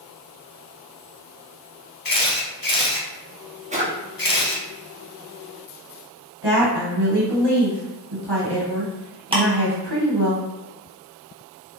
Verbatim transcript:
"That I really believe," replied Edward, "and I have pretty well